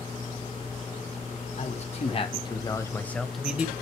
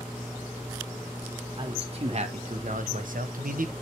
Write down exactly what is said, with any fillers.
I was too happy to acknowledge myself to be